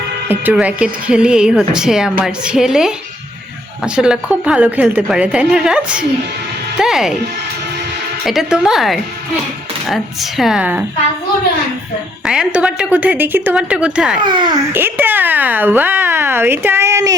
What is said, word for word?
একটু র্যাকেট খেলি। এই হচ্ছে আমার ছেলে, মাশাআল্লাহ খুব ভালো খেলতে পারে, তাই না রাজ? তাই এটা তোমার? আচ্ছা আয়ান তোমারটা কোথায় দেখি, তোমারটা কোথায়? এটা ওয়াও, এটা আয়ান।